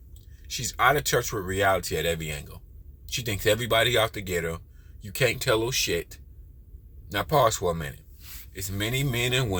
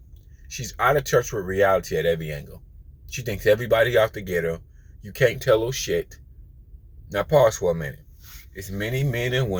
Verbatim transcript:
She's out of touch with reality at every angle. She thinks everybody out to get her. You can't tell her shit. Now pause for a minute. It's many men and women